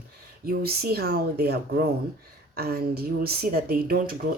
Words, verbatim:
you will see how they are grown, and you will see that they don't grow